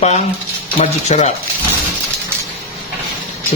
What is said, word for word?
pang magic sarap.